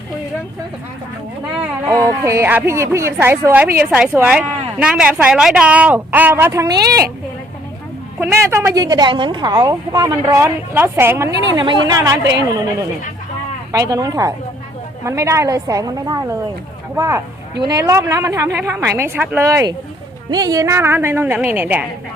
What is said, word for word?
คุยเรื่องเครื่องสำอางกับหนูโอเคอ่ะพี่หยิบพี่หยิบสายสวยพี่หยิบสายสวยนางแบบสายร้อยดาวอ่ะมาทางนี้คุณแม่ต้องมายืนกระแดดเหมือนเขาเพราะว่ามันร้อนแล้วแสงมันนี่นี่เนี่ยมายืนหน้าร้านตัวเองหนูหนูหนูหนูไปตรงนู้นค่ะมันไม่ได้เลยแสงมันไม่ได้เลยเพราะว่าอยู่ในร่มนะมันทำให้ผ้าไหมไม่ชัดเลยนี่ยืนหน้าร้านในตรงนี้เนี่ยแดด